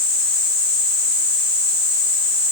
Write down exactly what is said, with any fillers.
(no speech)